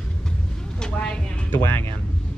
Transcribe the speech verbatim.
The wagon. The wagon.